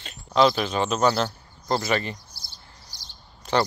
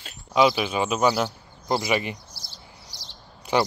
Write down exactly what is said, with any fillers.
Auto jest załadowane po brzegi.